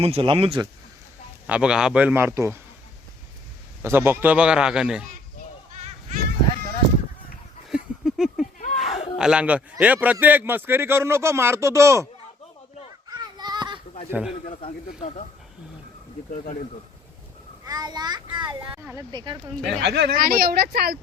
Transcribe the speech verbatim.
लांबून चल लांबून चल. हा बघा हा बैल मारतो कसा बघतोय बघा रागाने. आला अंग हे प्रत्येक मस्करी करू नको मारतो तो. हालत बेकार करून आणि एवढं चालतो.